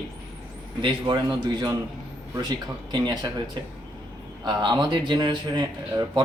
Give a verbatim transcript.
দেশ বরেণ্য দুইজন প্রশিক্ষককে নিয়ে আসা হয়েছে। আমাদের জেনারেশনের